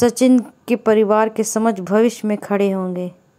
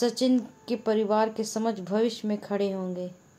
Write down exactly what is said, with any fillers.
सचिन के परिवार के समक्ष भविष्य में खड़े होंगे।